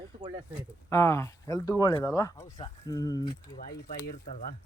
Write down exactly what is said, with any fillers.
Health ಒಳ್ಳೆ sir ಇದು. ಹಾಂ ಹೆಲ್ತ್ಗೂ ಒಳ್ಳೇದಲ್ವಾ? ಹೌದು ಸರ್. ಹ್ಞೂ ಈ ವಾಯಿ ಪಾಯಿ ಇರುತ್ತಲ್ವಾ